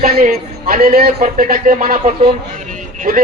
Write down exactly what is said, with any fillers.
आलेले प्रत्येकाचे मनापासून